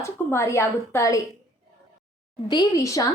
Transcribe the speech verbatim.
ರಾಜಕುಮಾರಿಯಾಗುತ್ತಾಳೆ. ದೇವಿ ಶಾಂತ